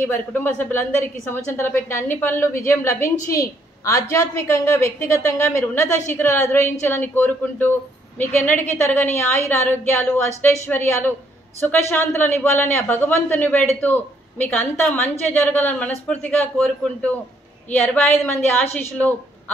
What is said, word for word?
వారి కుటుంబ సభ్యులందరికీ సంవత్సరం తలపెట్టిన అన్ని పనులు విజయం లభించి ఆధ్యాత్మికంగా వ్యక్తిగతంగా మీరు ఉన్నత శిఖరాలు అధిరోహించాలని కోరుకుంటూ మీకు ఎన్నటికీ తరగని ఆయుర ఆరోగ్యాలు అష్టైశ్వర్యాలు సుఖశాంతులను ఇవ్వాలని ఆ భగవంతుని వేడుతూ మీకు అంతా మంచి జరగాలని మనస్ఫూర్తిగా కోరుకుంటూ ఈ అరవై ఐదు మంది ఆశీస్సులు